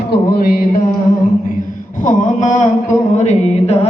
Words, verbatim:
করে দাও, ক্ষমা করে দাও।